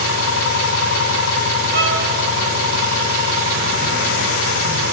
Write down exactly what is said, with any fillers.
(no speech)